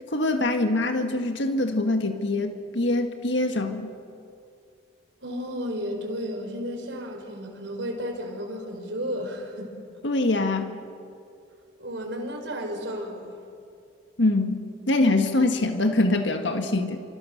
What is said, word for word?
会不会把你妈的就是真的头发给憋憋憋着？哦，也对哦，现在夏天了，可能会戴假发会很热。对呀，哇，那那这还是算了吧。嗯，那你还是送钱吧，可能他比较高兴一点。